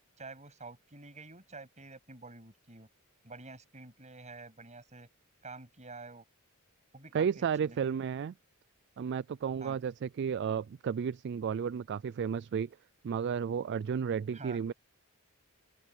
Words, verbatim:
चाहे वो साउथ की ली गई हो चाहे फिर अपनी बॉलीवुड की हो। बढ़िया स्क्रीन प्ले है, बढ़िया से काम किया है वो वो भी कई काफ़ी अच्छी सारी है लेकिन। फिल्में हैं। अब मैं तो कहूँगा हाँ जैसे कि अ, कबीर सिंह बॉलीवुड में काफ़ी फेमस हुई, मगर वो अर्जुन रेड्डी की हाँ। रीमेक